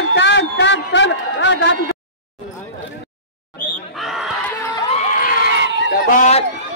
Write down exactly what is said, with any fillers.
Dapat